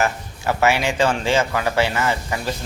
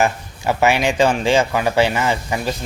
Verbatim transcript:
ఆ పైన అయితే ఉంది, ఆ కొండ పైన కనిపిస్తుంది.